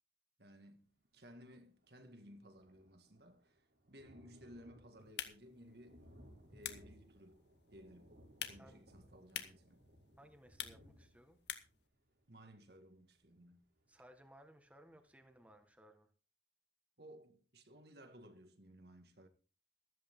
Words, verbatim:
Yani kendimi, kendi bilgimi pazarlıyorum aslında. Benim müşterilerime pazarlayabileceğim yeni bir e, bilgi turu diyebilirim. Ben yüksek lisanslı alacağım yönetimi. Hangi mesleği yapmak istiyorum? Mali müşavir olmak istiyorum ben. Sadece mali müşavir mi yoksa yeminli mali müşavir mi? O işte onu ileride olabiliyorsun, yeminli mali müşavir.